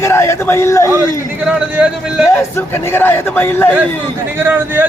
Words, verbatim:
நிகரானது எதுவும் இல்லை. இயேசுவுக்கு நிகரானது எதுவும் இல்லை. இயேசுவுக்கு நிகரானது எதுவும் இல்லை.